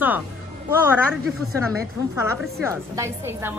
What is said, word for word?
Só, o horário de funcionamento, vamos falar, Preciosa? Das seis da manhã.